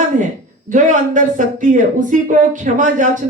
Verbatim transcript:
है, जो अंदर शक्ति है, उसी को क्षमा याचना